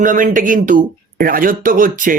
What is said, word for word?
টুর্নামেন্টে কিন্তু রাজত্ব করছে